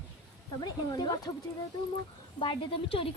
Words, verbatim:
तमरे एते कथा बुझे तो मो बाडे तो मी चोरी